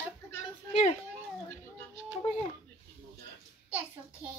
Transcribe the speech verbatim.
Here. Over here. That's okay.